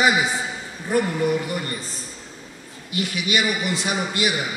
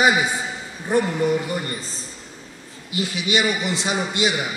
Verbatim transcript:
Rómulo Ordóñez, ingeniero Gonzalo Piedra,